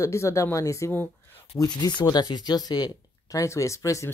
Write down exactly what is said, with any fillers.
This other man is even with this one that is just uh, trying to express himself.